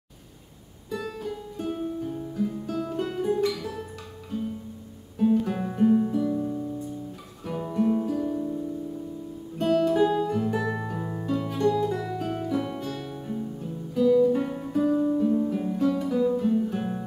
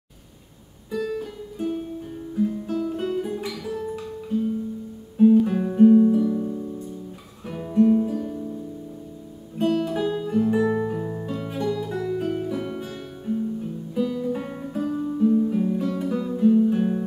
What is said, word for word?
(no speech)